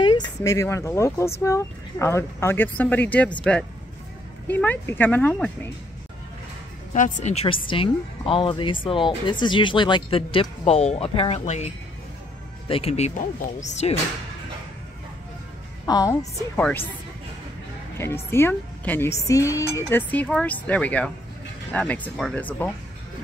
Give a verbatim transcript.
Maybe one of the locals will. I'll, I'll give somebody dibs, but he might be coming home with me. That's interesting. All of these little, this is usually like the dip bowl. Apparently they can be bowl bowls too. Oh, seahorse. Can you see him? Can you see the seahorse? There we go. That makes it more visible.